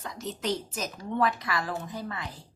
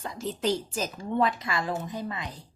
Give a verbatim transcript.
สถิติเจ็ดงวดค่ะลงให้ใหม่